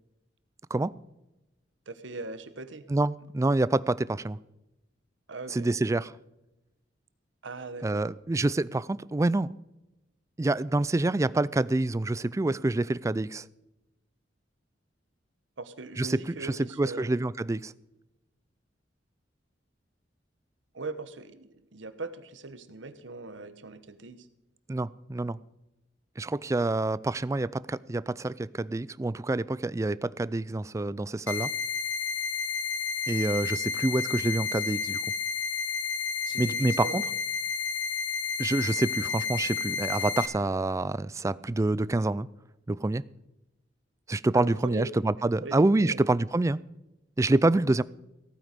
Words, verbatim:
Comment? Tu as fait, heu, chez Pathé? Non, non, il y a pas de pâté par chez moi. Ah C'est des OK. C G R. Ah d'accord. Heu, je sais par contre ouais, non, il y a dans le C G R, il y a pas le K D X, donc je sais plus où est-ce que je l'ai fait le K D X. Parce que je Je me sais dis plus je que sais plus où est-ce que je l'ai vu en K D X. ouais, parce qu'il y a pas toutes les salles de cinéma qui ont, heu, qui ont la K D X. Non, non, non. Et je crois qu'il y a par chez moi, il y a pas de K il y a pas de salle qui a K D X ou en tout cas à l'époque, il y avait pas de K D X dans ce dans ces salles-là et heu, je sais plus où est-ce que je l'ai vu en K D X du coup. Mais C'était du mais par Pixel? contre, je je sais plus, franchement, je sais plus. Eh, Avatar, ça ça a plus de de quinze ans, hein, le premier. Je te Ah parle le du premier, hein, je te premier parle pas de ah oui, oui, je te parle du premier, hein et je l'ai pas vu le deuxième.